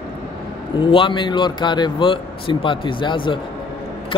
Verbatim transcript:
oamenilor care vă simpatizează,